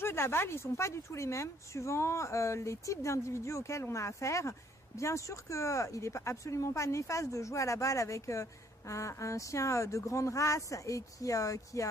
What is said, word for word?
Les jeux de la balle, ils ne sont pas du tout les mêmes suivant euh, les types d'individus auxquels on a affaire. Bien sûr qu'il n'est absolument pas néfaste de jouer à la balle avec euh, un, un chien de grande race et qui, euh, qui a